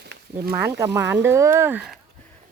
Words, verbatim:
เดี๋ยวหมานกับหมานเด้อ